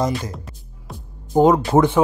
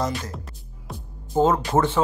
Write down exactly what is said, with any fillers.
थे और घुड़सवार